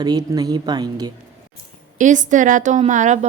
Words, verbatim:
खरीद नहीं पाएंगे। इस तरह तो हमारा